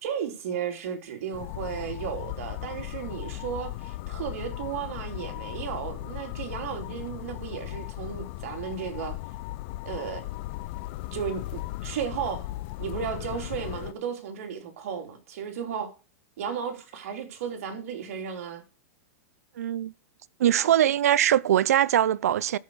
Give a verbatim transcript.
这些是指定会有的，但是你说特别多呢，也没有。那这养老金那不也是从咱们这个，呃，就是税后，你不是要交税吗？那不都从这里头扣吗？其实最后羊毛出还是出在咱们自己身上啊。嗯，你说的应该是国家交的保险，